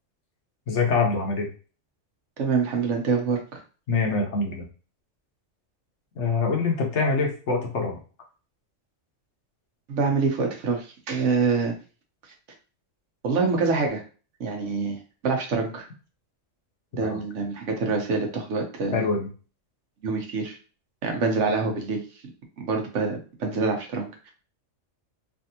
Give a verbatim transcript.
ازيك يا عبدو عامل ايه؟ تمام، الحمد لله. انت ايه اخبارك؟ مية مية الحمد لله. آه قول لي انت بتعمل ايه في وقت فراغ؟ بعمل ايه في وقت فراغي؟ أه والله هم كذا حاجه. يعني بلعب شطرنج. ده من من الحاجات الرئيسيه اللي بتاخد وقت آه، حلوة دي. يومي كتير. يعني بنزل على القهوه بالليل، برضه ب- بنزل العب شطرنج.